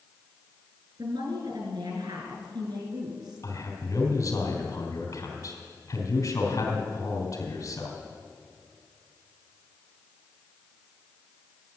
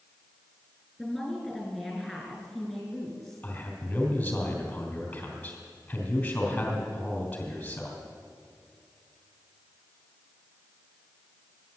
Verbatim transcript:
I have no desire on your account, and you shall have it all to yourself.